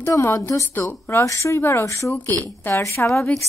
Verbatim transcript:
মধ্যস্থ রস্বই বা রস্বউকে তার স্বাভাবিক